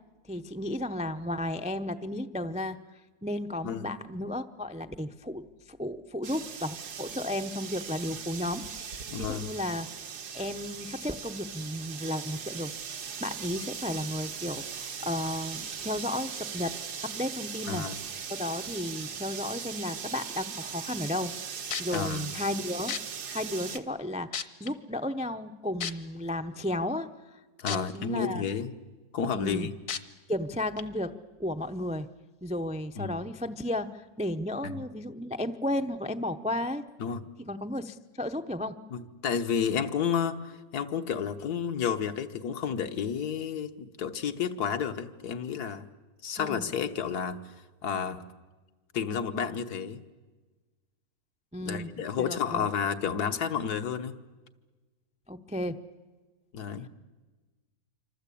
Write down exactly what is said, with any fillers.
thì chị nghĩ rằng là ngoài em là team leader ra nên có một Ừ. bạn nữa gọi là để phụ phụ phụ giúp và hỗ trợ em trong việc là điều phối nhóm. Ví dụ như Vâng. là em sắp xếp công việc là một chuyện rồi, bạn ý sẽ phải là người kiểu ờ, theo dõi cập nhật update thông tin này, À. sau đó thì theo dõi xem là các bạn đang có khó khăn ở đâu, rồi À. hai đứa hai đứa sẽ gọi là giúp đỡ nhau cùng làm chéo á. Đó À, chính em nghĩ là thế cũng hợp lý. ừm, kiểm tra công việc của mọi người, rồi sau đó thì Ừm. phân chia để nhỡ như ví dụ như là em quên hoặc là em bỏ qua ấy Đúng rồi. thì còn có người trợ giúp, hiểu không? Ừm, tại vì em cũng, ơ, em cũng, kiểu là, cũng nhiều việc ấy, thì cũng không để ý, kiểu, chi tiết quá được ấy, thì em nghĩ là chắc là sẽ, Ừm. kiểu là, ờ, tìm ra một bạn như thế. Đấy, để Ừm, hỗ được trợ được. và, kiểu, bám sát mọi người hơn ấy. Ok. Đấy.